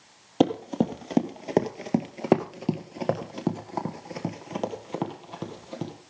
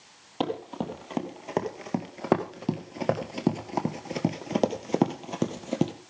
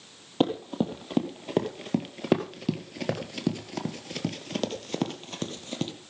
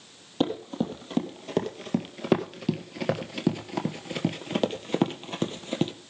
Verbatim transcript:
(no speech)